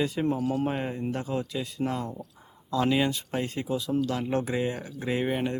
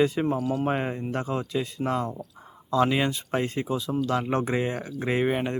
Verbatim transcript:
వచ్చేసి మా అమ్మమ్మ ఇందాక వచ్చేసిన ఆనియన్ స్పైసీ కోసం దాంట్లో గ్రే గ్రేవీ అనేది